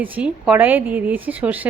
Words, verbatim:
দিয়েছি, কড়াইয়ে দিয়ে দিয়েছি সর্ষে